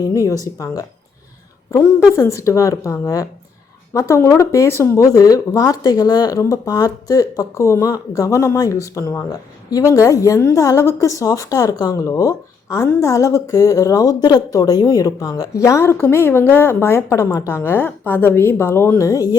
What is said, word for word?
இன்னும் யோசிப்பாங்க. ரொம்ப சென்சிட்டிவாக இருப்பாங்க. மற்றவங்களோட பேசும்போது வார்த்தைகளை ரொம்ப பார்த்து பக்குவமாக கவனமாக யூஸ் பண்ணுவாங்க. இவங்க எந்த அளவுக்கு சாஃப்டாக இருக்காங்களோ அந்த அளவுக்கு ரௌத்ரத்தோடையும் இருப்பாங்க. யாருக்குமே இவங்க பயப்பட மாட்டாங்க. பதவி பலோன்னு